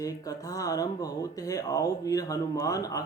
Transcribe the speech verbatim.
कथा आरंभ होते है। आओ वीर हनुमान